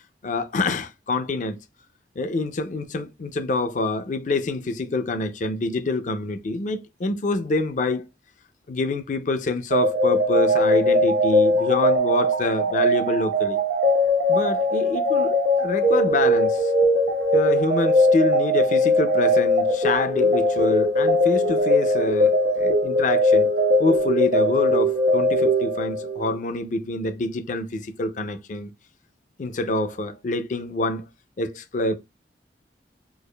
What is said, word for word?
uh, continents. Uh, instead, instead, instead of uh, replacing physical connection, digital community might enforce them by giving people sense of purpose, identity beyond what's the valuable locally. But it, it will require balance. Uh, humans still need a physical presence, shared ritual, and face-to-face uh, uh, interaction. Hopefully, the world of twenty fifty finds harmony between the digital and physical connection instead of uh, letting one exclude